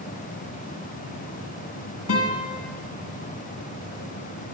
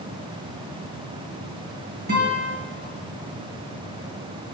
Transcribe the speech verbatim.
(no speech)